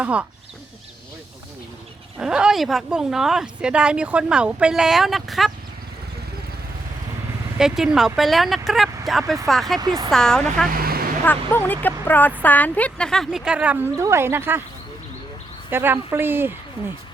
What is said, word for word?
เหาะเอ้ยผักบุ้งเนาะเสียดายมีคนเหมาไปแล้วนะครับยายจินเหมาไปแล้วนะครับจะเอาไปฝากให้พี่สาวนะคะผักบุ้งนี่ก็ปลอดสารพิษนะคะมีกระหล่ำด้วยนะคะกระหล่ำปลีนี่